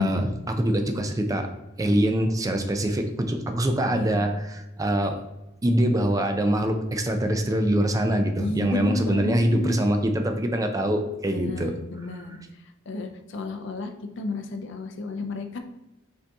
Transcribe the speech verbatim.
uh, aku juga suka cerita alien secara spesifik. Aku, aku suka ada uh, ide bahwa ada makhluk ekstraterestrial di luar sana gitu, yang memang sebenarnya hidup bersama kita tapi kita nggak tahu kayak gitu. Benar, benar. Eh, seolah-olah kita merasa diawasi oleh mereka.